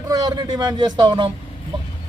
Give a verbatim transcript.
గారిని డిమాండ్ చేస్తా ఉన్నాం.